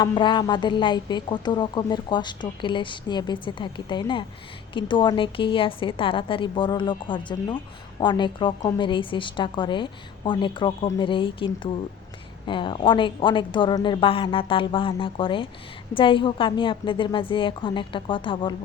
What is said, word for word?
আমরা আমাদের লাইফে কত রকমের কষ্ট ক্লেশ নিয়ে বেঁচে থাকি, তাই না? কিন্তু অনেকেই আছে তাড়াতাড়ি বড়লোক হওয়ার জন্য অনেক রকমেরই চেষ্টা করে, অনেক রকমেরই কিন্তু অনেক অনেক ধরনের বাহানা তাল বাহানা করে। যাই হোক, আমি আপনাদের মাঝে এখন একটা কথা বলবো।